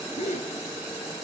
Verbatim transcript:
(no speech)